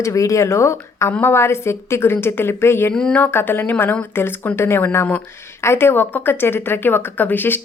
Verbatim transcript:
ఈరోజు వీడియోలో అమ్మవారి శక్తి గురించి తెలిపే ఎన్నో కథలని మనం తెలుసుకుంటూనే ఉన్నాము. అయితే ఒక్కొక్క చరిత్రకి ఒక్కొక్క విశిష్ట